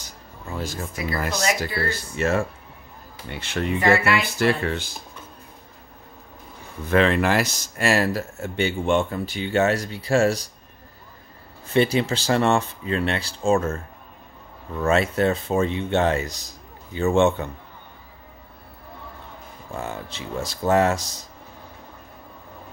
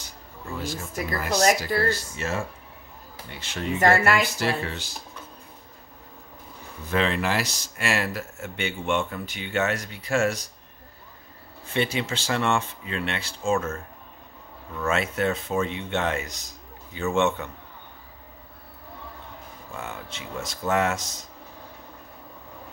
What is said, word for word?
Always got the nice collectors. stickers. Yep. Make sure you These get them nice stickers. Ones. Very nice, and a big welcome to you guys because fifteen percent off your next order right there for you guys. You're welcome. Wow, G West Glass.